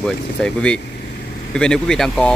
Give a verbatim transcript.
Xin chào quý vị. Vì vậy nếu quý vị đang có